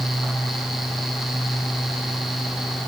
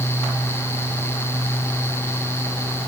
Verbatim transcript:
(no speech)